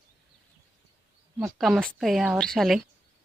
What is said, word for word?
मक्का मस्त आहे या वर्षाले.